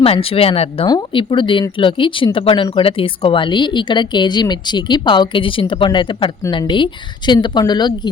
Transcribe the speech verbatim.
మంచివే అని అర్థం. ఇప్పుడు దీంట్లోకి చింతపండును కూడా తీసుకోవాలి. ఇక్కడ కేజీ మిర్చికి పావు కేజీ చింతపండు అయితే పడుతుందండి. చింతపండులో